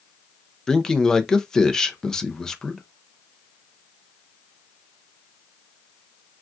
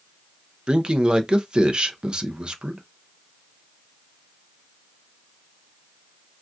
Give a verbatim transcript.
"Drinking like a fish," Bessie whispered.